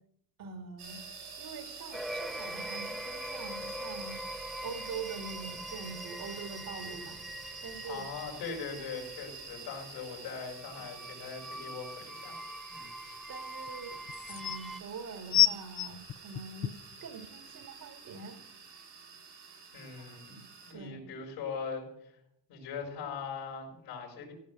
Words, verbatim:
呃，因为上上海的还是偏向像欧洲的那种建筑，欧洲的道路嘛。但是啊，对对对，确实，当时我在上海简单 city walk 一下。但是，嗯，首尔的话，可能更偏现代化一点。嗯，你比如说，你觉得它哪些地？